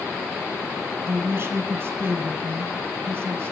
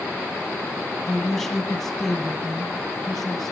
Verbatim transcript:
I usually get scared, but this is